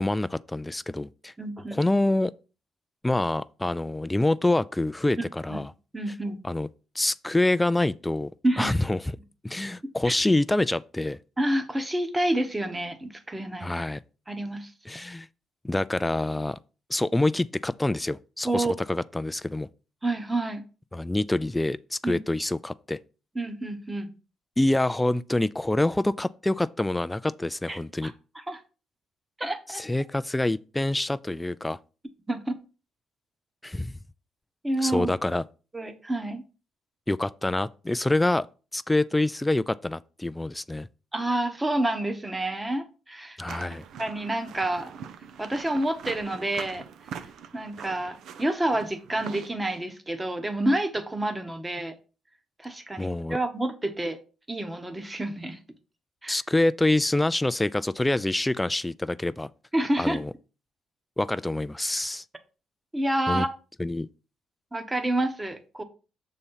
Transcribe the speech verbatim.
困んなかったんですけど、うんうこん。の、まあ、あの、リモートワーク増えてかうんら、うんうんあの、机がないと、うんあの、腰痛めちゃって、ああ、腰痛いですよね。机ないと。はい。あります。だから、そう思い切って買ったんですよ。そこそこお、高かったんですけども。はいはい。まあ、ニトリで机うんと椅子を買って。うんうんうん。いや、本当にこれほど買ってよかったものはなかったですね、本当に。生活が一変したというか、いやそう、ー、すだから、ごい。はい。良かったな。で、それが、机と椅子が良かったなっていうものですね。ああ、そうなんですね。はい。確かになんか、私思ってるので、なんか、良さは実感できないですけど、でもないと困るので、確かにこれもう、は持ってていいものですよね。机と椅子なしの生活をとりあえず一週間していただければ、あの、わかると思います。いや本ー、当に。わかります。こ